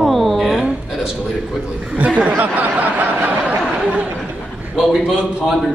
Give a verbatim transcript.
Aww. Yeah, that escalated quickly. Well, we both pondered